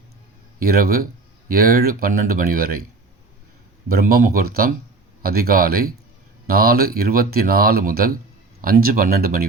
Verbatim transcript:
இரவு ஏழு பன்னெண்டு மணி வரை. பிரம்ம முகூர்த்தம் அதிகாலை நாலு இருபத்தி நாலு முதல் அஞ்சு பன்னெண்டு மணி